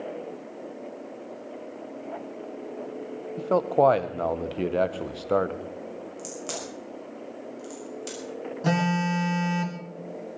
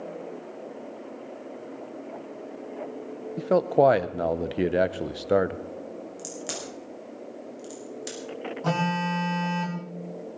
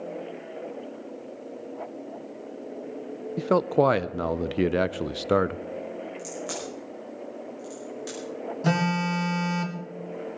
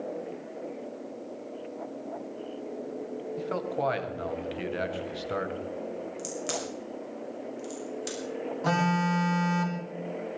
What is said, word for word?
He felt quiet now that he had actually started.